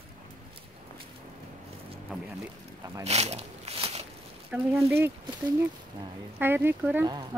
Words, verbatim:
Tambahan dik, tambahan dik, itunya. Nah, iya. Airnya kurang. Nah.